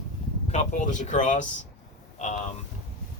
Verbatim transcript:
cup holders across. Um,